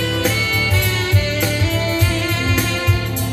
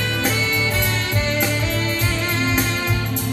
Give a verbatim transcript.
(no speech)